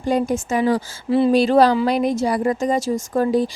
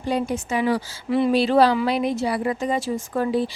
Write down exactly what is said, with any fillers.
complaint ఇస్తాను, మీరు ఆ అమ్మాయిని జాగ్రత్తగా చూసుకోండి,